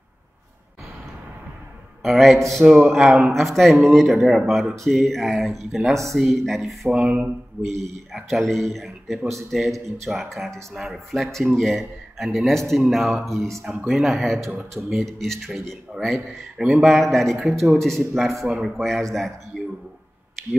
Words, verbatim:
All right, so um, after a minute or thereabout, okay, uh, you can now see that the fund we actually um, deposited into our account is now reflecting here. And the next thing now is I'm going ahead to automate this trading. All right, remember that the crypto O T C platform requires that you